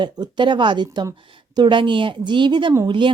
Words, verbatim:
ഉത്തരവാദിത്വം തുടങ്ങിയ ജീവിത മൂല്യങ്ങൾ